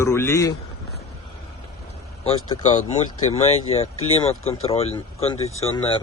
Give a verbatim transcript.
рулі. Ось така от мультимедіа, клімат-контроль, кондиціонер.